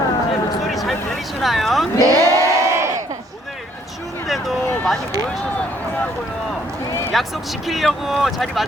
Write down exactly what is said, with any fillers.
제 목소리 잘 들리시나요? 네. 오늘 이렇게 추운데도 많이 모여주셔서 감사하고요. 약속 지키려고 자리 맞